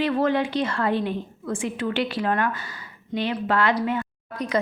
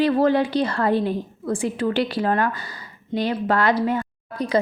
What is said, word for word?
वो लड़की हारी नहीं, उसी टूटे खिलौना ने बाद में आपकी